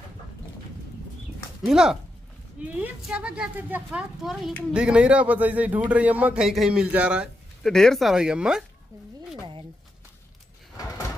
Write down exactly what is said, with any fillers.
मिला दिख नहीं रहा, बस ऐसे ही ढूंढ रही अम्मा, कहीं कहीं मिल जा रहा है तो ढेर सारा है अम्मा।